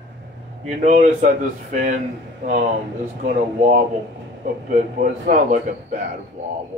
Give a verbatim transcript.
You notice that this fin um, is going to wobble a bit, but it's not like a bad wobble.